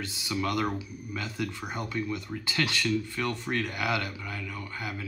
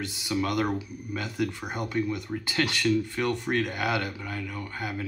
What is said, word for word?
there's some other method for helping with retention, feel free to add it, but I don't have any.